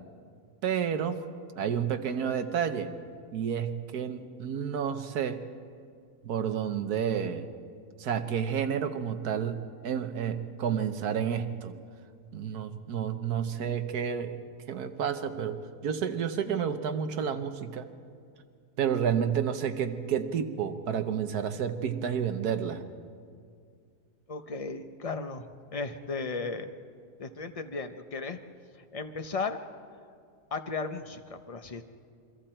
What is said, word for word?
Pero hay un pequeño detalle y es que no sé por dónde, o sea, qué género como tal em- eh, comenzar en esto. No, no, no sé qué, qué me pasa, pero yo sé, yo sé que me gusta mucho la música, pero realmente no sé qué, qué tipo para comenzar a hacer pistas y venderlas. Ok, Carlos, este, te estoy entendiendo. ¿Quieres empezar a crear música, por así decirlo?